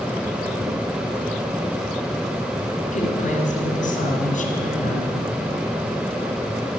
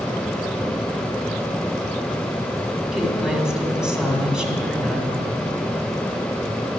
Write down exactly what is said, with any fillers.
Get a glance at the massage.